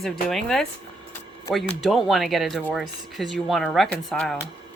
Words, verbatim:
of doing this, or you don't want to get a divorce because you want to reconcile.